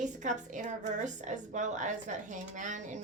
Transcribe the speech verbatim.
Ace of Cups in reverse, as well as that Hangman in